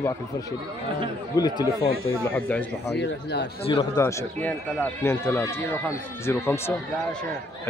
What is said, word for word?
معك الفرشة دي؟ آه. قول لي التليفون طيب لو حد عايز له حاجة. صفر واحد واحد صفر واحد واحد اثنين ثلاثة اثنين ثلاثة صفر خمسة صفر خمسة احد عشر